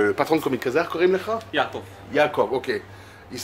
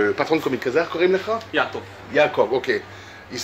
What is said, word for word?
פטרון קומית כזה, איך קוראים לך? יעקב. יעקב, אוקיי.